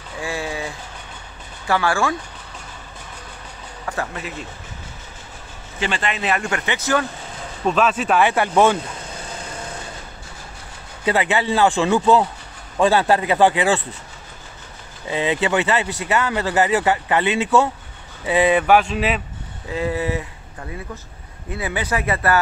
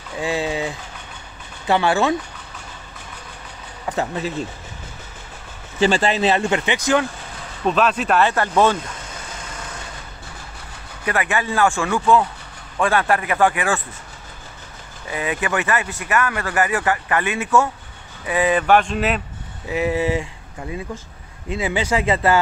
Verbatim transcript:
ε, καμαρών. Αυτά, μέχρι εκεί. Και μετά είναι η Alu Perfection που βάζει τα Etal Bond και τα γυάλινα οσονούπο όταν θα έρθει και αυτά ο καιρός τους. Ε, και βοηθάει φυσικά με τον Καρύο Καλίνικο. Ε, βάζουνε ε, Καλίνικος είναι μέσα για τα